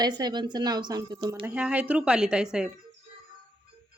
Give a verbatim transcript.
ताईसाहेबांचं नाव सांगते तुम्हाला. ह्या आहेत रुपाली ताईसाहेब.